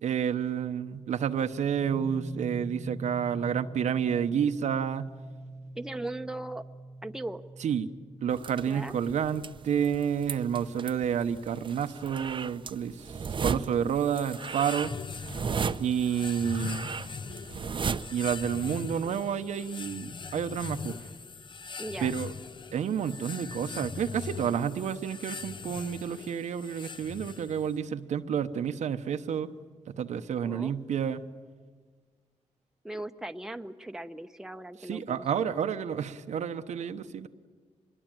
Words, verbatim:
el- la estatua de Zeus, eh, dice acá la Gran Pirámide de Giza, Es el mundo antiguo, sí, los jardines ¿ya? colgantes, el mausoleo de Halicarnaso, el colis- Coloso de Rodas, el Faro y, y las del mundo nuevo, ahí hay, hay otras más, pues. Ya. Pero hay un montón de cosas, que casi todas las antiguas tienen que ver con, con mitología griega, porque lo que estoy viendo, porque acá igual dice el templo de Artemisa en Efeso, la estatua de Zeus en Oh, Olimpia. me gustaría mucho ir a Grecia ahora que lo Sí, a- ahora, pienso. ahora que lo, ahora que lo estoy leyendo, sí.